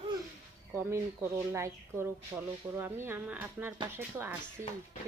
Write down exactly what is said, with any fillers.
Comment করো, like করো, follow করো। আমি আমার আপনার পাশে তো আছি।